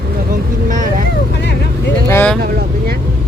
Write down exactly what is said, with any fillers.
เราคงกินมากนะเออ